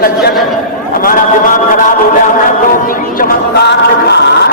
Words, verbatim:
हमारा दिमाग खराब हो गया। हमने तो चमत्कार दिखा